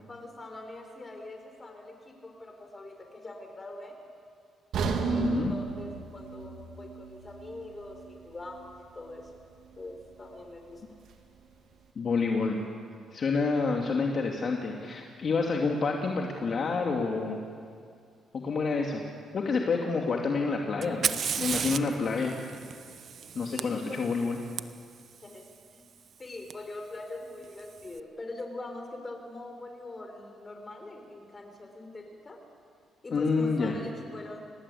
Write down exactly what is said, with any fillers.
Cuando estaba en la universidad y eso, estaba en el equipo, pero pues ahorita que ya me gradué, entonces cuando voy con mis amigos y jugamos y todo eso, pues también me gusta. Voleibol. Suena, suena interesante. ¿Ibas a algún parque en particular o, o cómo era eso? Creo que se puede como jugar también en la playa. Me imagino en la playa. No sé cuando escucho voleibol. Sí, voleibol playa es muy divertido. Pero yo jugaba más que todo como voleibol normal, en, en cancha sintética. Y pues como Mm, ya. estaba en el equipo, era